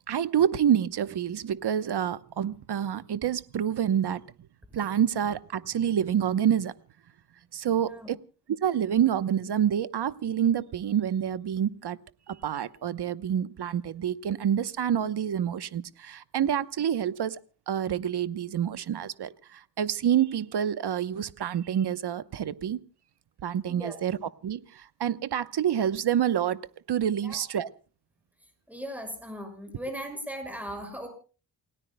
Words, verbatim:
I do think nature feels because uh, ob- uh, it is proven that plants are actually living organism. So if plants are living organism, they are feeling the pain when they are being cut apart or they are being planted. They can understand all these emotions, and they actually help us uh, regulate these emotion as well. I've seen people uh, use planting as a therapy, planting as their Yes. hobby, and it actually helps them a lot to relieve stress. Yes, um, when I'm sad, uh,